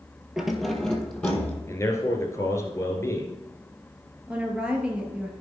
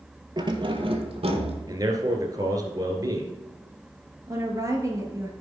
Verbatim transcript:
and therefore the cause of well-being. On arriving at your